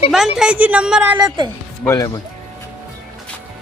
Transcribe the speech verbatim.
બંધ થઈ જી નંબર આલે તે બોલે બોલ